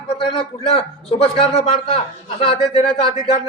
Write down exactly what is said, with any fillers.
पत्रांना कुठल्या सोबतकार न पाडता असा आदेश देण्याचा अधिकार